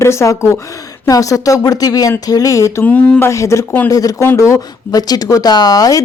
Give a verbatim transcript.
ಬಿಟ್ಟರೆ ಸಾಕು, ನಾವು ಸತ್ತೋಗ್ಬಿಡ್ತೀವಿ ಅಂಥೇಳಿ ತುಂಬ ಹೆದರ್ಕೊಂಡು ಹೆದರ್ಕೊಂಡು ಬಚ್ಚಿಟ್ಕೋತಾ